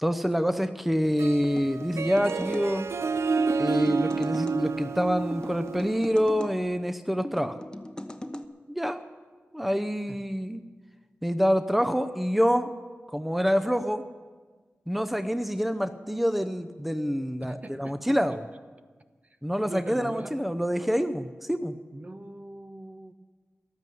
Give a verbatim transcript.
Entonces la cosa es que dice, ya chiquillos, eh, los, que neces- los que estaban con el peligro, eh, necesito los trabajos. Ya, ahí necesitaba los trabajos y yo, como era de flojo, no saqué ni siquiera el martillo del, del- la- de la mochila. Po. No lo ¿No saqué de la mochila, lo dejé ahí, po. Sí, po. No.